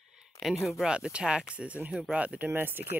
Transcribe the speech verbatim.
and who brought the taxes and who brought the domesticated